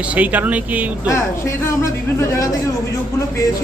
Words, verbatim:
সেই কারণে কি এই উদ্যোগ? হ্যাঁ, সেটা আমরা বিভিন্ন জায়গা থেকে অভিযোগগুলো পেয়েছি।